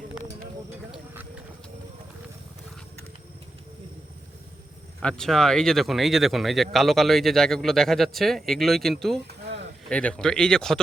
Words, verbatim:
আচ্ছা, এই যে দেখুন এই যে দেখুন এই যে কালো কালো এই যে জায়গাগুলো দেখা যাচ্ছে, এগুলোই কিন্তু এই দেখুন। তো এই যে ক্ষত